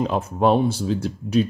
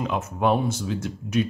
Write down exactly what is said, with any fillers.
of wounds with